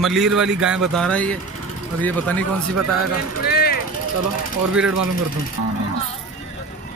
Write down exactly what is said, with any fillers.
मलीर वाली गाय बता रहा है ये, और ये पता नहीं कौन सी बताएगा। चलो और भी रेट मालूम करता हूँ।